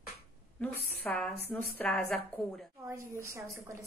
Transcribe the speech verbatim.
nos faz, nos traz a cura. Pode deixar o seu coração